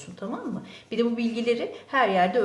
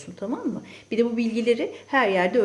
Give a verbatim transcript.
Tamam mı? Bir de bu bilgileri her yerde